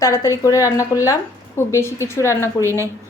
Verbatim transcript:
তাড়াতাড়ি করে রান্না করলাম, খুব বেশি কিছু রান্না করি নাই।